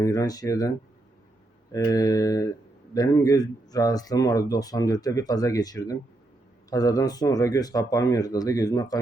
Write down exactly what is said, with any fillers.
Migransiyer'den ee, benim göz rahatsızlığım vardı. doksan dörtte bir kaza geçirdim. Kazadan sonra göz kapağım yırtıldı. Gözüme kan